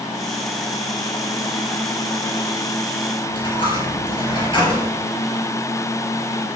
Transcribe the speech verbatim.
(no speech)